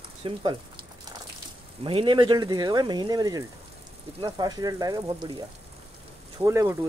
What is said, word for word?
Simple. महीने में result दिखेगा भाई, महीने में रिजल्ट, इतना फास्ट रिजल्ट आएगा, बहुत बढ़िया। छोले भटूरे